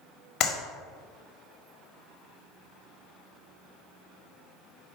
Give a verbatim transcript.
(no speech)